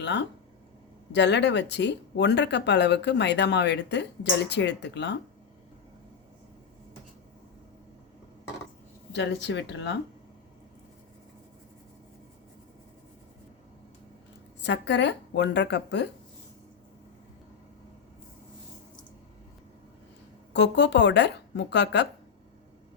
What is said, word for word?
எடுத்துக்கலாம். ஜல்லடை வச்சு ஒன்றரை கப் அளவுக்கு மைதா மாவு எடுத்து ஜலிச்சு எடுத்துக்கலாம். ஜலிச்சு விட்டுறலாம். சர்க்கரை ஒன்றரை கப்பு, கொக்கோ பவுடர் முக்கால் கப்,